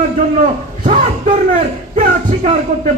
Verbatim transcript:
জন্য সব ধরনের ত্যাগ স্বীকার করতে